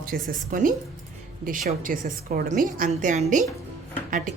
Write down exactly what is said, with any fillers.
చేసేసుకొని dish out చేసేసుకోవడమే, అంతే అండి. అరటి